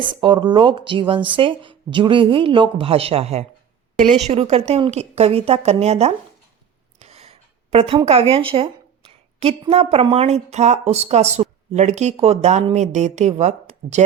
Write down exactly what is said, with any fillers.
और लोक जीवन से जुड़ी हुई लोक भाषा है। चलिए शुरू करते हैं उनकी कविता कन्यादान। प्रथम काव्यांश है। कितना प्रमाणित था उसका सुख लड़की को दान में देते वक्त,